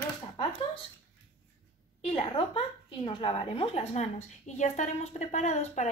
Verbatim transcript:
los zapatos y la ropa y nos lavaremos las manos y ya estaremos preparados para